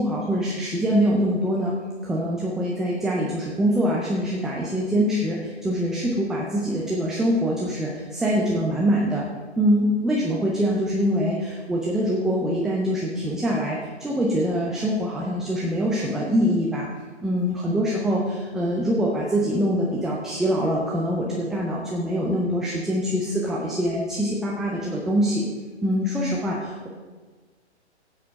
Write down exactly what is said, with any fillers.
好，或者是时间没有那么多呢，可能就会在家里就是工作啊，甚至是打一些兼职，就是试图把自己的这个生活就是塞得这个满满的。嗯，为什么会这样？就是因为我觉得，如果我一旦就是停下来，就会觉得生活好像就是没有什么意义吧。嗯，很多时候，呃，如果把自己弄得比较疲劳了，可能我这个大脑就没有那么多时间去思考一些七七八八的这个东西。嗯，说实话，